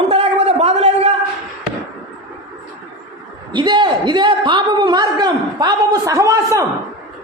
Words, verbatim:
అంత లేకపోతే బాధ లేదుగా. ఇదే ఇదే పాపపు మార్గం, పాపపు సహవాసం.